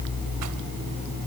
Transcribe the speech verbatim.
(no speech)